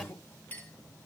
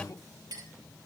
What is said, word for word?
(no speech)